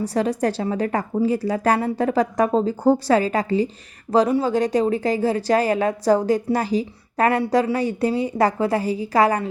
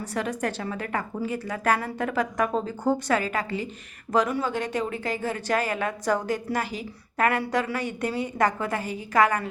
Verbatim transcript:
सरच त्याच्यामध्ये टाकून घेतला. त्यानंतर पत्ताकोबी खूप सारी टाकली. वरून वगैरे तेवढी काही घरच्या याला चव देत नाही. त्यानंतर ना इथे मी दाखवत आहे की काल आणलं